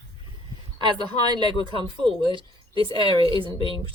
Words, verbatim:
As the hind leg would come forward, this area isn't being